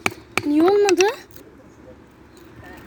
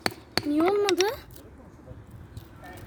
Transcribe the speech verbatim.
Niye olmadı?